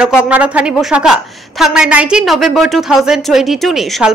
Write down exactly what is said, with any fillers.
কংনারক Thani বসাখা থাংনায় nineteen November two thousand twenty two নি